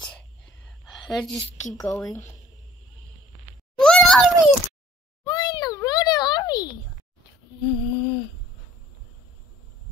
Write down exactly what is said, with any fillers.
Let's just keep going. What are we? Why in the road are we? Mm-hmm.